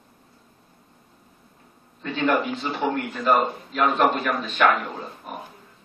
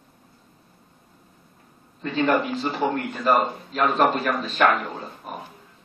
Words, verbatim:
最近到迪斯托米，已经到雅鲁藏布江的下游了啊、哦。